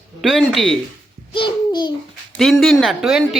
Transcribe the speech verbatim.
twenty তিন দিন না টোয়েন্টি